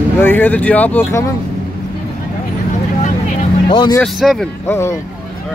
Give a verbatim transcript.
No, you hear the Diablo coming? Oh, and the S seven. Uh-oh.